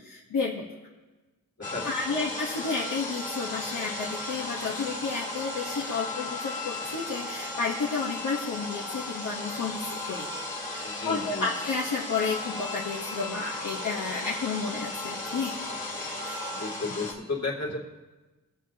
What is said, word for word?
ভেবে আচ্ছা। আমি একটা শুধু একাই গিয়েছি ওর বাসায় আড্ডা দিতে। এবার যথারীতি এত বেশি গল্পগুজব করছি যে বাড়ি থেকে অনেকবার ফোন দিয়েছি কিন্তু আমি ফোন রিসিভ করিনি। জি, পরে জি। বাসায় আসার পরে খুব বকা দিয়েছিল মা। এটা এখনো মনে আছে আরকি। বুঝতে পেরেছি। তো দেখা যায়